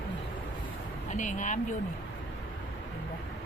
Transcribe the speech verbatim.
อันนี้งามอยู่นี่เห็นบ่